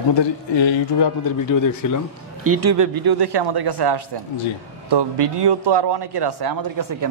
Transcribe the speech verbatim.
আপনাদের ইউটিউবে আপনাদের ভিডিও দেখছিলাম। ইউটিউবে ভিডিও দেখে আমাদের কাছে আসছেন? জি। তো ভিডিও তো আরো অনেকের আছে, আমাদের কাছে কেন